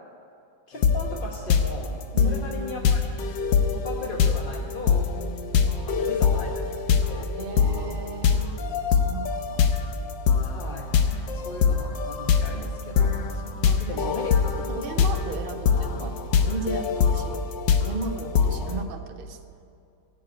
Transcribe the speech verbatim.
結婚とかしてもそれなりにやっぱり語学力がないとビザもらえないんですよね。はい、そういうのもあるみたいですけど、でもアメリカってデンマークを選ぶっていうのは全然私デンマークのこと知らなかったです。